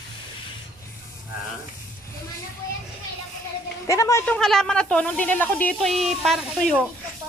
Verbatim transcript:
Ha? Tingnan mo itong halaman na to, nung dinala ko dito ay parang tuyo.